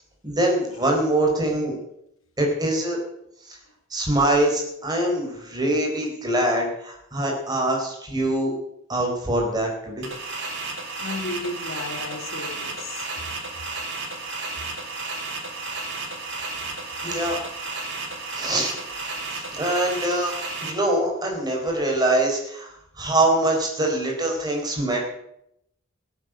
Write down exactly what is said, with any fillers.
Then one more thing, it is uh, smiles. I am really glad I asked you out for that today. I'm really glad I said yes. Yeah, and uh, you know, I never realized how much the little things meant